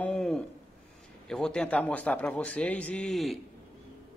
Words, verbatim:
Então, eu vou tentar mostrar para vocês e